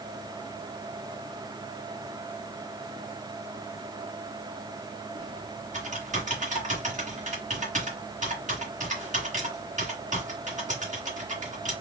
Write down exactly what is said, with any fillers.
(no speech)